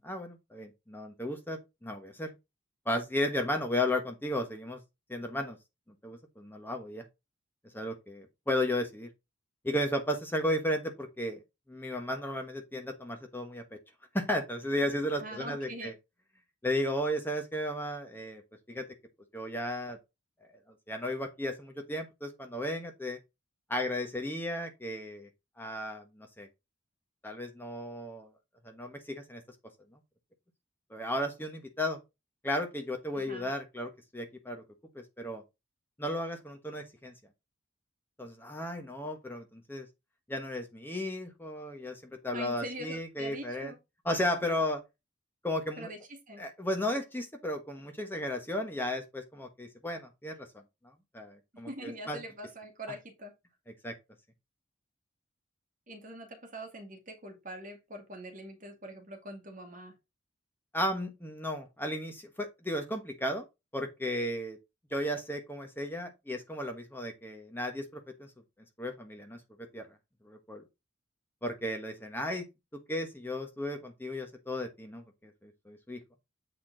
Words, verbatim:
Ah, bueno, está bien. No, no te gusta, no lo voy a hacer. Vas si eres mi hermano, voy a hablar contigo, seguimos siendo hermanos. No te gusta, pues no lo hago y ya. Es algo que puedo yo decidir. Y con mis papás es algo diferente porque mi mamá normalmente tiende a tomarse todo muy a pecho. Entonces, ella sí es de las Ah, personas de okey. que le digo: "Oye, ¿sabes qué, mamá? Eh, pues fíjate que, pues, yo ya, eh, o sea, ya no vivo aquí hace mucho tiempo, entonces cuando venga te agradecería que, ah, no sé, tal vez no, o sea, no me exijas en estas cosas, ¿no? Porque, pues, soy ahora soy un invitado. Claro que yo te voy a Ajá. ayudar, claro que estoy aquí para lo que ocupes, pero no lo hagas con un tono de exigencia". Entonces: "Ay, no, pero entonces ya no eres mi hijo, yo siempre te he Ah, ¿en hablado serio? así, qué ¿Te ha diferente". dicho? O sea, pero como que Pero muy de chiste. eh, pues no es chiste, pero con mucha exageración, y ya después como que dice: "Bueno, tienes razón", ¿no? O sea, como que es Ya se más le pasó el Ah, corajito. exacto, sí. ¿Y entonces no te ha pasado sentirte culpable por poner límites, por ejemplo, con tu mamá? Am, no, al inicio fue digo, es complicado porque yo ya sé cómo es ella y es como lo mismo de que nadie es profeta en su en su propia familia, ¿no? En su propia tierra, en su propio pueblo. Porque le dicen: "Ay, ¿tú qué? Si yo estuve contigo, yo sé todo de ti", ¿no? Porque soy soy su hijo.